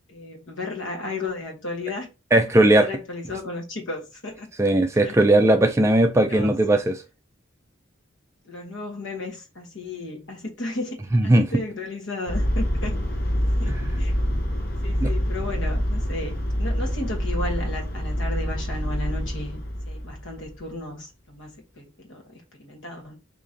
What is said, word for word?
eh, ver a- algo de actualidad, estar Scrollear. actualizado con los chicos. Sí, sí, scrollear la página web para que no te Los, pase eso. los nuevos memes, así, así estoy, así estoy actualizada. Sí, sí, No, sí, pero bueno, no sé. No, no siento que igual a la, a la tarde vayan o a la noche, sí, hay bastantes turnos, los más expe- los experimentados, ¿no?